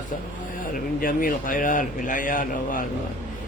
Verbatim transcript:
Jamil khairat wilayah